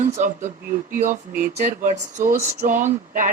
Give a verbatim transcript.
of the beauty of nature were so strong that